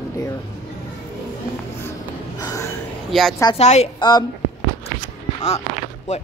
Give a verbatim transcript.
There. Yeah, Tatai, um, uh, what?